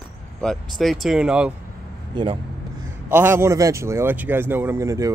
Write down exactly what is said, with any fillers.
But stay tuned. I'll, you know, I'll have one eventually. I'll let you guys know what I'm going to do.